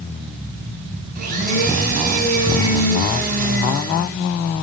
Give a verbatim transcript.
(no speech)